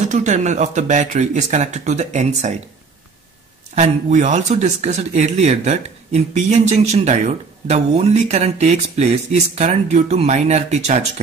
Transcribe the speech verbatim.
positive terminal of the battery is connected to the N side. And we also discussed earlier that in P N junction diode, the only current takes place is current due to minority charge.